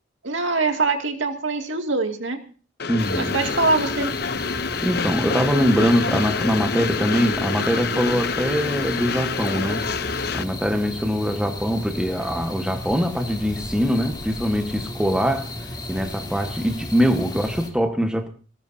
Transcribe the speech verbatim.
Não, eu ia falar que então influencia os dois, né? Mas pode falar você. Então, eu tava lembrando, na, na matéria também, a matéria falou até do Japão, né? A matéria mencionou o Japão, porque a, o Japão na parte de ensino, né? Principalmente escolar, e nessa parte, e, tipo, meu, o que eu acho top no Japão